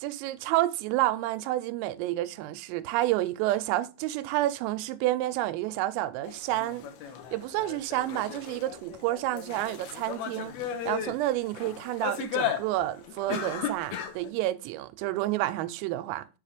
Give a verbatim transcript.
就是超级浪漫、超级美的一个城市。它有一个小，就是它的城市边边上有一个小小的山，也不算是山吧，就是一个土坡上去，然后有个餐厅，然后从那里你可以看到整个佛罗伦萨的夜景，就是如果你晚上去的话。